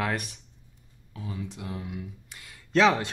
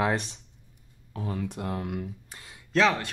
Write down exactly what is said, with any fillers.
Nice. Und ähm, ja, ich